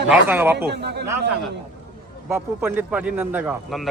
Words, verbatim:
नाव सांगा बापू. नाव सांगा. बापू पंडित पाटील, नंदगाव. नंद